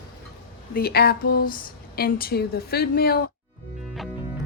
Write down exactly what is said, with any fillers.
the apples into the food mill.